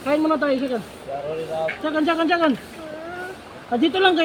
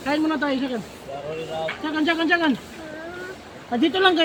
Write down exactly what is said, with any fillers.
Kain muna tayo, Shakan. Shakan, Shakan, Shakan. Ah, dito lang kayo.